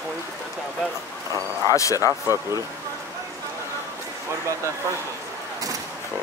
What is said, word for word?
Uh, I shit, I fuck with it. What about that first one?